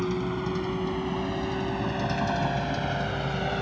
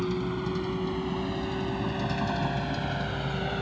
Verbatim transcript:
(no speech)